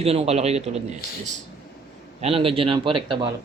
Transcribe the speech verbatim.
Ganun kalaki katulad ni S S. Yan, hanggang dyan naman po, rekta balot.